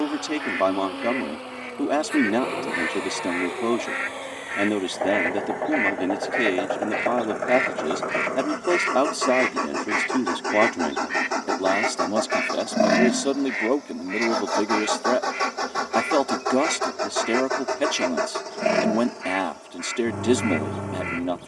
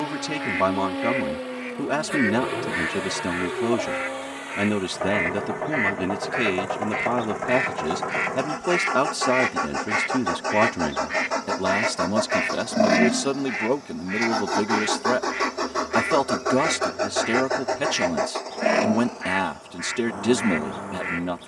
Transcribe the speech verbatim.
overtaken by Montgomery, who asked me not to enter the stone enclosure. I noticed then that the puma in its cage and the pile of packages had been placed outside the entrance to this quadrangle. At last, I must confess, my voice suddenly broke in the middle of a vigorous threat. I felt a gust of hysterical petulance and went aft and stared dismally at nothing.